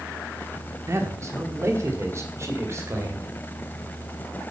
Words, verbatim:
"That's how late it is!" she exclaimed.